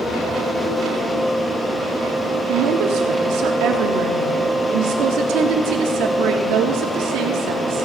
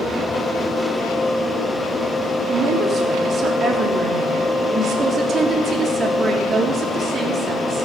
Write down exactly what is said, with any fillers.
Promiscuous are everywhere. In schools, a tendency to separate those of the same sex